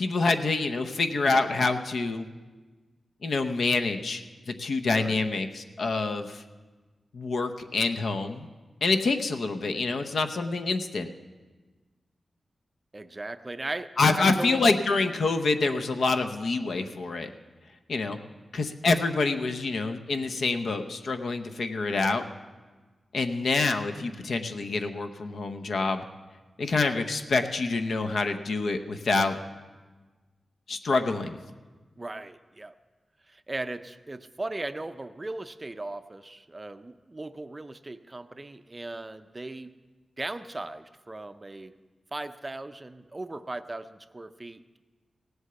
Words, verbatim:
people had to, you know, figure out how to, you know, manage the two dynamics of work and home. And it takes a little bit, you know, it's not something instant. Exactly. And I, I, I feel like during COVID, there was a lot of leeway for it, you know, because everybody was, you know, in the same boat, struggling to figure it out. And now, if you potentially get a work from home job, they kind of expect you to know how to do it without struggling. Right. Yeah. And it's it's funny. I know of a real estate office, a local real estate company, and they downsized from a five thousand over five thousand square feet